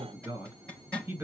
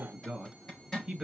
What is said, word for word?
God, he